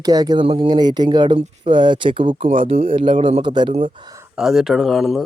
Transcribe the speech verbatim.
ആക്കി നമുക്കിങ്ങനെ A T M കാർഡും ചെക്ക് ബുക്കും അതും എല്ലാം കൂടെ നമുക്ക് തരുന്നത് ആദ്യമായിട്ടാണ് കാണുന്നത്.